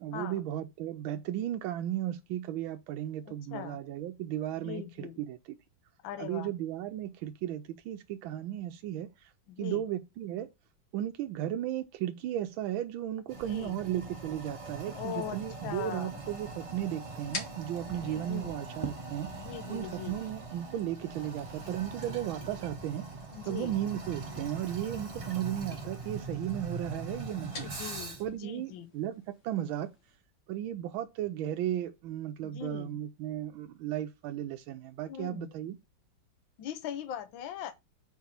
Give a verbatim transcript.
वो भी हाँ। बहुत बेहतरीन कहानी है उसकी, कभी आप पढ़ेंगे तो अच्छा। मज़ा आ जाएगा कि दीवार में जी, एक जी। खिड़की रहती थी। अरे अब ये जो वाह! दीवार में एक खिड़की रहती थी, इसकी कहानी ऐसी है कि दो जी। व्यक्ति हैं, उनके घर में एक खिड़की ऐसा है जो उनको कहीं जी। और लेके चले जाता है कि ओह! जितनी अच्छा। देर रात को वो सपने देखते हैं, जो अपने जी, जीवन में वो आशा रखते हैं, जी। जी, उन जी, सपनों जी। में उनको लेके चले जाता है। परंतु जब वो वापस आते हैं, तब वो जी। नींद से उठते हैं और ये उनको समझ नहीं आता कि ये सही में हो रहा है या नकली। जी। और जी, ये जी। लग सकता मज़ाक, पर ये बहुत गहरे मतलब जी। इसमें लाइफ़ वाले लेसन हैं। बाकी आप हुँ। बताइए? जी, सही बात है।